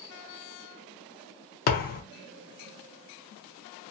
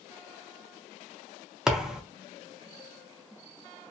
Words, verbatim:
(no speech)